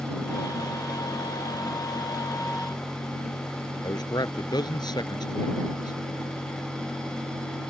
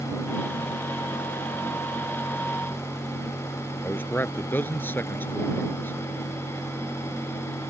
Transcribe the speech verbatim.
I was trapped a dozen seconds too long.